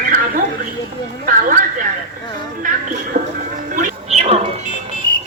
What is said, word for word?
সামগ্রী পাওয়া যায় নাকি এবং